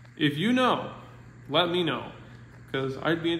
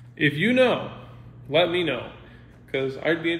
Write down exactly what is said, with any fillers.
If you know, let me know, because I'd be